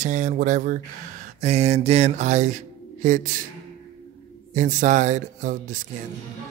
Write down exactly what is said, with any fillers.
ten, whatever. And then I hit inside of the skin.